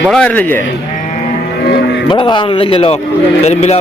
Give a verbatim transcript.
ഇവിടെ വരുന്നില്ലേ? ഇവിടെ കാണുന്നില്ലല്ലോ കരിമ്പില